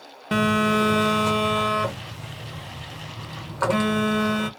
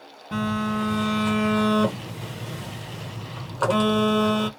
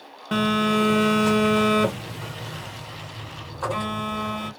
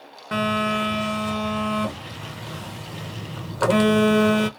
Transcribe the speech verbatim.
Uh...